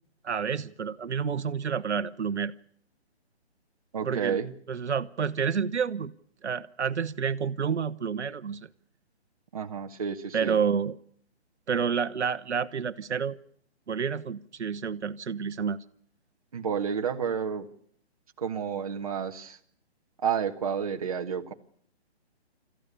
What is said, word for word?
A veces, pero a mí no me gusta mucho la palabra plumero. Ok. Porque, pues, o sea, pues tiene sentido. Porque, a- antes escribían con pluma, plumero, no sé. Ajá, sí, sí, sí. Pero, pero la, la, lápiz, lapicero, bolígrafo, sí se, uta- se utiliza más. Bolígrafo es como el más adecuado, diría yo.